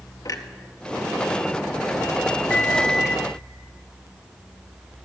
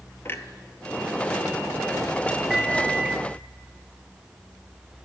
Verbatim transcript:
(no speech)